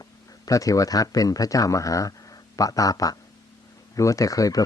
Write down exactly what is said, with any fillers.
พระเทวทัตเป็นพระเจ้ามหาปตาปะล้วนแต่เคยประ